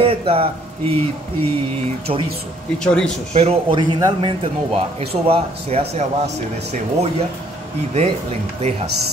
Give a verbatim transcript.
Y, y chorizo. Y chorizos. Pero originalmente no va. Eso va, se hace a base de cebolla y de lentejas.